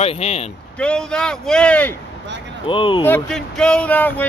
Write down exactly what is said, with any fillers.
Right hand. Go that way! Whoa. Fucking go that way!